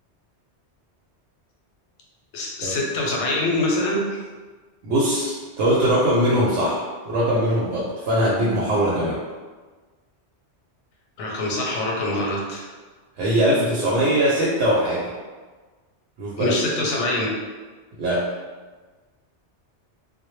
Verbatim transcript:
س- ستة وسبعين مثلا. بص انت قلت رقم منهم صح ورقم منهم غلط، فانا هديك محاولة كمان. رقم صح ورقم غلط. هي ألف وتسعمية وستة وحاجة. شوف بقى مش انت. ستة وسبعين. لا.